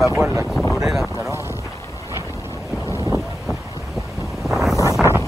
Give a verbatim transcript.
Guarda che pure l'altra roba.